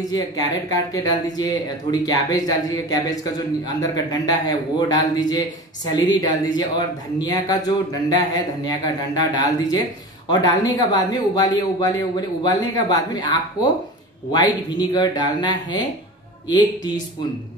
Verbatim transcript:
दीजिए, कैरेट काट के डाल दीजिए, थोड़ी कैबेज डाल दीजिए, कैबेज का जो अंदर का डंडा है वो डाल दीजिए, सेलेरी डाल दीजिए और धनिया का जो डंडा है धनिया का डंडा डाल दीजिए। और डालने के बाद में उबालिए उबालिए उबालिए उबालने के बाद में आपको व्हाइट विनीगर डालना है एक टीस्पून।